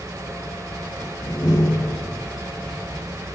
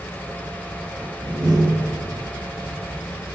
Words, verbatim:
(no speech)